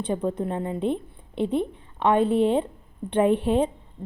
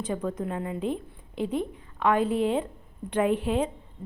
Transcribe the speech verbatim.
చెప్పబోతున్నానండి. ఇది oily hair, dry hair,